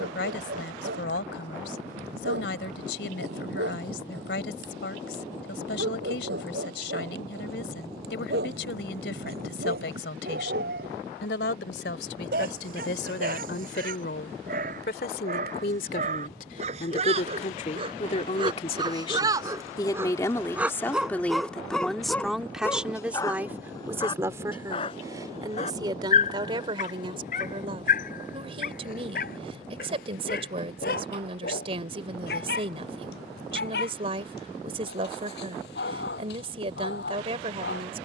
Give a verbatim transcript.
the brightest lamps for all comers, so neither did she emit from her eyes their brightest sparks, till special occasion for such shining had arisen. They were habitually indifferent to self-exaltation, and allowed themselves to be thrust into this or that unfitting role, professing that the Queen's government and the good of the country were their only considerations. He had made Emily herself believe that the one strong passion of his life was his love for her, and this he had done without ever having asked for her love, nor he to me, except in such words as one understands even though they say nothing. The passion of his life was his love for her, and this he had done without ever having asked